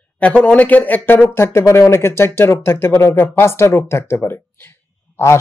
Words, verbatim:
এখন অনেকের একটা রোগ থাকতে পারে, অনেকের চারটা রোগ থাকতে পারে, অনেকের পাঁচটা রোগ থাকতে পারে। আর